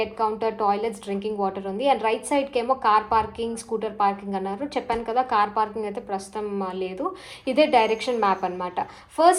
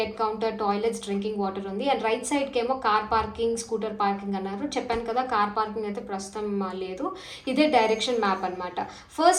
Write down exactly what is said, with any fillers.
Bed counter, toilets, drinking water ఉంది. And right సైడ్కి ఏమో కార్ పార్కింగ్, స్కూటర్ పార్కింగ్ అన్నారు. చెప్పాను కదా కార్ పార్కింగ్ అయితే ప్రస్తుతం లేదు. ఇదే డైరెక్షన్ మ్యాప్ అనమాట. ఫస్ట్